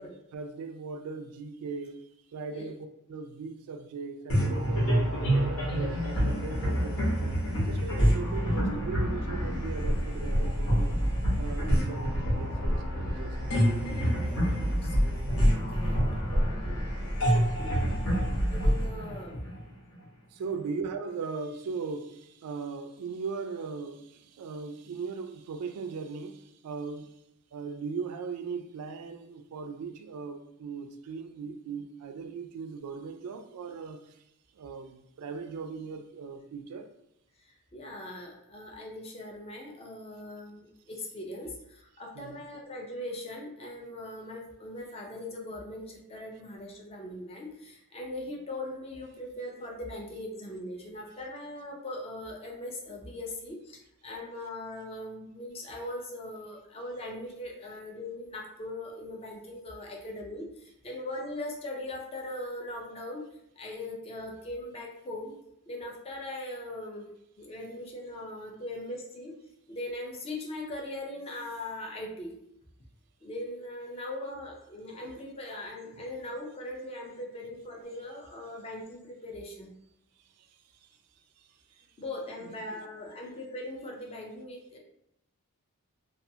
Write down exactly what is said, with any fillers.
Thursday model G K, Friday model weak subjects, Saturday model common subjects, and Sunday model just to schedule schedule each and every other thing according to uh, each subject, I can say, syllabus. So, do you have uh, so uh, in your uh, uh, in your professional journey, uh, uh, do you have any plan for which uh, mm, stream you- you- either you choose government job or uh, uh, private job in your uh, future? Yeah, uh, I will share my uh, experience. After my Mhm. graduation, and uh, my my father is a government sector at Maharashtra Gramin Bank, and he told me you prepare for the banking examination. After my uh, po- uh, M S uh, B S c, and uh, means I was uh, I was admitted uh, in Nagpur in a banking uh, academy. Then one year study after uh, lockdown, I uh, came back home. Then after I um, admission uh, to M S c, then I'm switch my career in uh, I T. Then uh, now uh, I'm prepare and, and now currently I'm preparing for the uh, uh, banking preparation. Both I'm uh, I'm preparing for the banking.